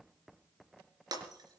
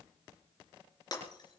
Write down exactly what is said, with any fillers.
(no speech)